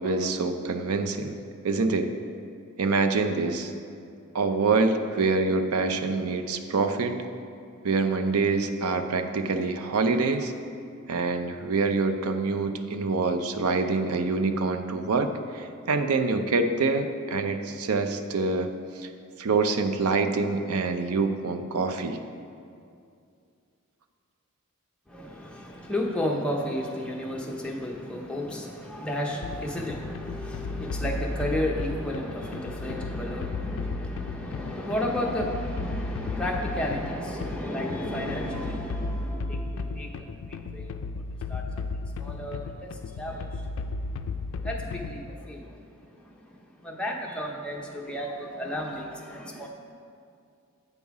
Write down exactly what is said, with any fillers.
was so convincing, isn't it? Imagine this, a world where your passion meets profit, where Mondays are practically holidays, and where your commute involves riding a unicorn to work, and then you get there and it's just uh, fluorescent lighting and lukewarm coffee. Lukewarm coffee is the universal symbol for hope's dash, isn't it? It's like the career equivalent of a deflated balloon. But what about the practicalities, like the financial? Taking a break on a big trade or to start something smaller and less established? That's a big leap of faith. My bank account tends to react with alarm links and small.